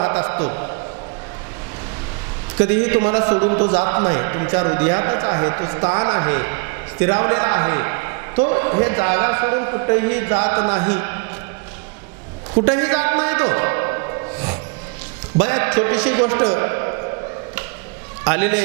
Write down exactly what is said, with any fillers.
राहत असतो, कधीही तुम्हाला सोडून तो जात नाही, तुमच्या हृदयातच आहे, तो स्थान आहे, स्थिरावलेला आहे, तो हे जागा सोडून कुठेही जात नाही, कुठेही जात नाही तो. बघा छोटीशी गोष्ट आलेली